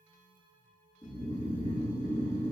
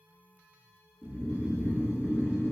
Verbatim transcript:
(no speech)